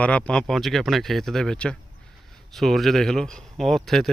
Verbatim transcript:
ਪਰ ਆਪਾਂ ਪਹੁੰਚ ਗਏ ਆਪਣੇ ਖੇਤ ਦੇ ਵਿੱਚ। ਸੂਰਜ ਦੇਖ ਲਓ ਉਹ ਉੱਥੇ ਤੇ